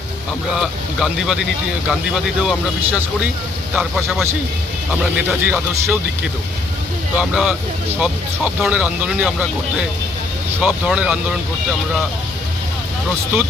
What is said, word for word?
আমরা গান্ধীবাদী নীতি গান্ধীবাদীতেও আমরা বিশ্বাস করি, তার পাশাপাশি আমরা নেতাজির আদর্শেও দীক্ষিত। তো আমরা সব সব ধরনের আন্দোলনই আমরা করতে সব ধরনের আন্দোলন করতে আমরা প্রস্তুত।